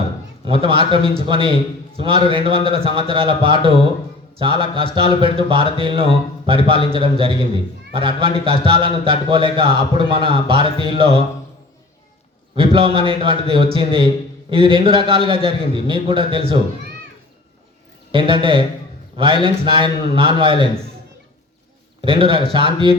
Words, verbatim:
మొత్తం ఆక్రమించుకొని సుమారు రెండు వందల సంవత్సరాల పాటు చాలా కష్టాలు పెడుతూ భారతీయులను పరిపాలించడం జరిగింది. మరి అటువంటి కష్టాలను తట్టుకోలేక అప్పుడు మన భారతీయుల్లో విప్లవం అనేటువంటిది వచ్చింది. ఇది రెండు రకాలుగా జరిగింది, మీకు కూడా తెలుసు. ఏంటంటే వైలెన్స్, నాన్ నాన్ వైలెన్స్, రెండు రకాల శాంతి